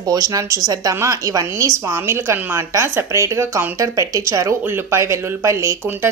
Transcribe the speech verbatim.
భోజనాలు చూసేద్దామా. ఇవన్నీ స్వామిలకు అన్నమాట. సెపరేట్ గా కౌంటర్ పెట్టించారు. ఉల్లిపాయ వెల్లుల్లిపాయ లేకుండా